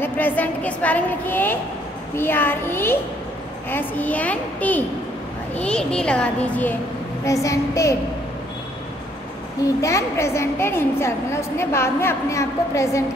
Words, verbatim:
Present की spelling लिखिए P R E S E N T, E D लगा दीजिए। प्रेजेंटेड, ही देन प्रेजेंटेड हिमसेल्फ, मतलब उसने बाद में अपने आप को प्रेजेंट